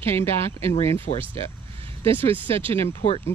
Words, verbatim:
came back and reinforced it. This was such an important